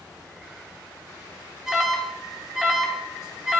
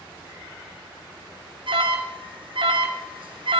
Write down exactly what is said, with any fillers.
(no speech)